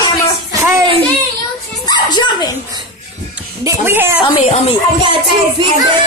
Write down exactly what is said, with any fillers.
Hey, jumping. We have. I mean, I mean, we got two people.